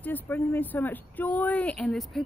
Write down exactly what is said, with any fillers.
just brings me so much joy, and this